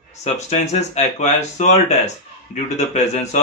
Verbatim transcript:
Substances acquire salt as due to the presence of